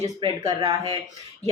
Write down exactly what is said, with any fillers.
spread कर रहा है,